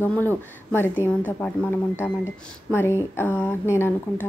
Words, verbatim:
యుగములు మరి దేవునితో పాటు మనం ఉంటామండి. మరి నేను అనుకుంటాను